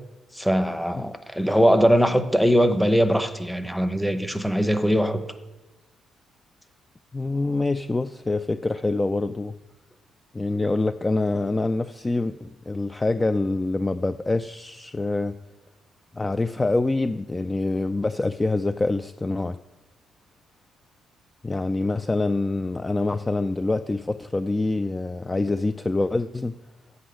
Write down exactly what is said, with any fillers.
فاللي هو اقدر انا احط اي وجبه ليا براحتي، يعني على مزاجي اشوف انا عايز اكل ايه واحطه. ماشي، بص هي فكرة حلوة برضو. يعني اقول لك انا انا عن نفسي، الحاجة اللي ما ببقاش آه، عارفها قوي يعني بسأل فيها الذكاء الاصطناعي. يعني مثلا انا مثلا دلوقتي الفترة دي آه، عايز ازيد في الوزن،